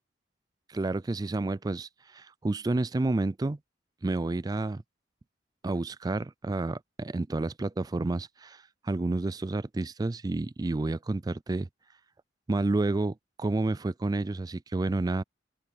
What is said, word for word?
Claro que sí, Samuel, pues justo en este momento me voy a ir a, a buscar ah, en todas las plataformas algunos de estos artistas y, y voy a contarte más luego cómo me fue con ellos. Así que bueno, nada,